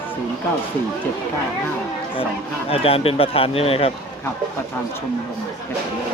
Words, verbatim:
ศูนย์ เก้า สี่ เจ็ด เก้า ห้า สอง ห้า อาจารย์เป็นประธานใช่ไหมครับครับประธานชมรม